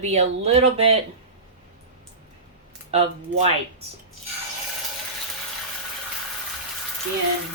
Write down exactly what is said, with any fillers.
be a little bit of white in